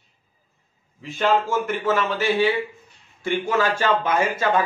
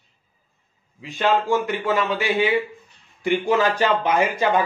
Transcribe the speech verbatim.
विशाल कोन त्रिकोणामध्ये हे त्रिकोणाच्या बाहेरच्या भागात